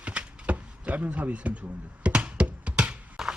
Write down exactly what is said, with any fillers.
짧은 삽이 있으면 좋은데.